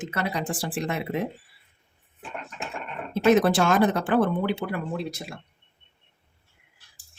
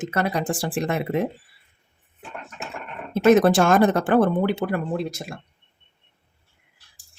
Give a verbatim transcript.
திக்கான கன்சிஸ்டன்சியில் தான் இருக்குது. இப்போ இது கொஞ்சம் ஆறுனதுக்கப்புறம் ஒரு மூடி போட்டு நம்ம மூடி வச்சிடலாம்.